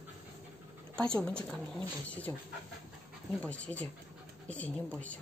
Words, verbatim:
Пойдем, иди ко мне, не бойся, идем. Не бойся, иди. Иди, не бойся.